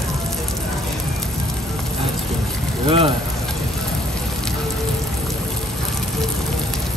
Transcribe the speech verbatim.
That smells good.